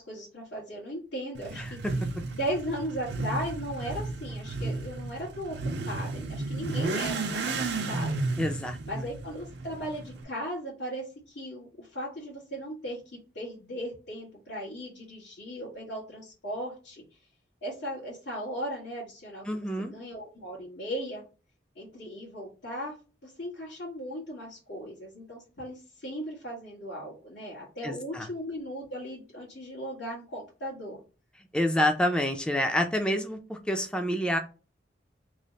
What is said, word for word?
coisas para fazer, eu não entendo. Eu acho que dez anos atrás não era assim, acho que eu não era tão ocupada, acho que ninguém era tão ocupada. Exato. Mas aí quando você trabalha de casa, parece que o, o fato de você não ter que perder tempo para ir dirigir ou pegar o transporte, essa, essa hora, né, adicional que você Uhum. ganha, ou uma hora e meia, entre ir e voltar, você encaixa muito mais coisas. Então você está ali sempre fazendo algo, né? Até o Exato. último minuto ali antes de logar no computador. Exatamente, né. Até mesmo porque os familiares